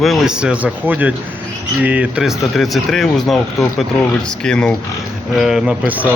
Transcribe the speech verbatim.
Вилися, заходять, і триста тридцять три узнав, хто Петрович скинув, написав.